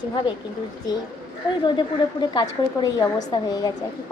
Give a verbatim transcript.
হবে, কিন্তু যেই ওই রোদে পুড়ে পুড়ে কাজ করে করে এই অবস্থা হয়ে গেছে আর কি।